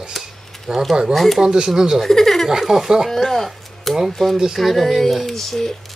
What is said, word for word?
やばい、ワンパンで死ぬんじゃないかな。やばい。ワンパンで死ぬかもしれない。軽いし。